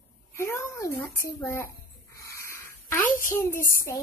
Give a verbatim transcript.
I don't really want to, but I tend to stay